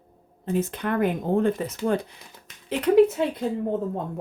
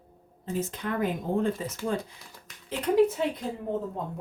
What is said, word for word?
and he's carrying all of this wood. It can be taken more than one way.